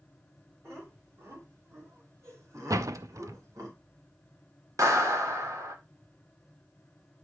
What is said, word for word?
(no speech)